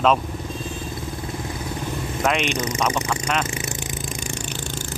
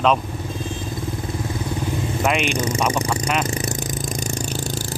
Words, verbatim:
Đông. Đây đường Phạm Ngọc Thạch ha.